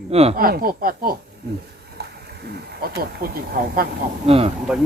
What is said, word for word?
เออปาดโทษปาดโทษขอโทษผู้ที่เขาฟังเขาเออ